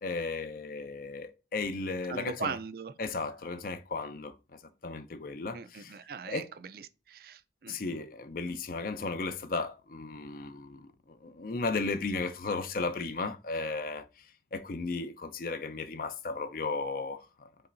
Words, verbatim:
Ehm, e il la Quando, canzone quando? esatto, la canzone è "Quando", esattamente quella. Mh-mh. Ah, ecco, E belliss mh. sì, è bellissima canzone, quella è stata, mhmm, u una delle prime, forse la prima, ehm, e quindi considera che mi è rimasta proprio, uhm